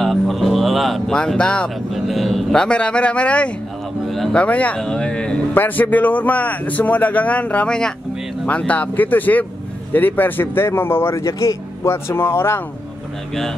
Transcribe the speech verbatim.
Mantap. Rame rame rame deh. Alhamdulillah. Ramenya. Persib di luhur mah semua dagangan ramenya. Mantap gitu sih. Jadi Persib teh membawa rezeki buat semua orang. Pedagang.